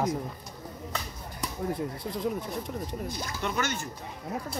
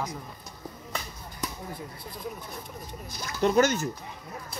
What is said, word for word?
তোর করে দিছু